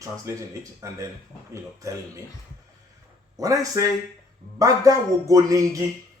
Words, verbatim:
translating it and then, you know, telling me. When I say Baga Wogoningi,